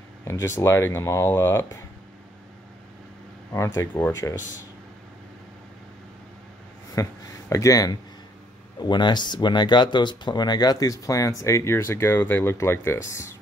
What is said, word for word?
and just lighting them all up. Aren't they gorgeous? Again, when I when I got those when I got these plants eight years ago, they looked like this.